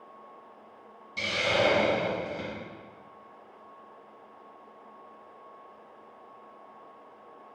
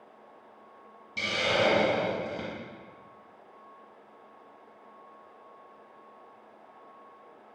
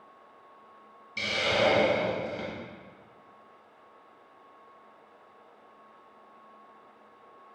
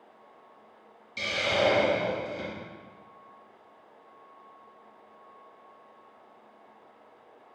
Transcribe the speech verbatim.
(no speech)